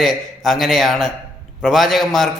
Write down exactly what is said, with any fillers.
അങ്ങനെയാണ് പ്രവാചകന്മാർക്ക്